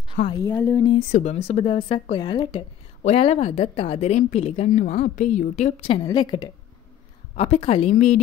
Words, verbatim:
Hi යාළුවනේ සුබම සුබ දවසක් ඔයාලට. ඔයාලව අදත් ආදරෙන් පිළිගන්නවා අපේ YouTube channel එකට. අපි කලින් වීඩියෝ